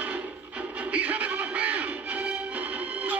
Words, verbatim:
He's headed to the fan!